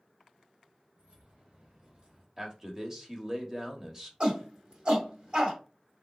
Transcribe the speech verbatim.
After this, he lay down and